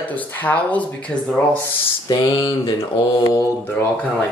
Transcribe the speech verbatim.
Those towels because they're all stained and old. They're all kind of like